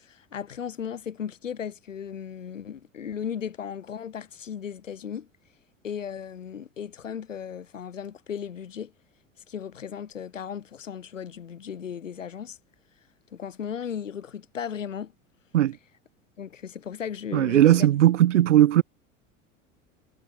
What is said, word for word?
Après, en ce moment, c'est compliqué parce que hum, l'ONU dépend en grande partie des États-Unis et, euh, et Trump euh, 'fin, vient de couper les budgets, ce qui représente euh, quarante pour cent, tu vois, du budget des, des agences. Donc en ce moment, ils recrutent pas vraiment. Ouais, Donc euh, c'est pour ça que je, ouais. je Et là, c'est sais beaucoup de, et pour le coup,